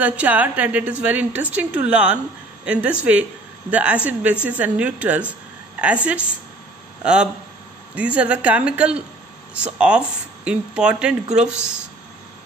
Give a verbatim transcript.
the chart, and it is very interesting to learn in this way the acid, bases and neutrals. Acids, uh, these are the chemicals of important groups